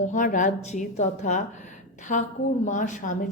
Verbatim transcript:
মহারাজজি তথা ঠাকুর মা স্বামী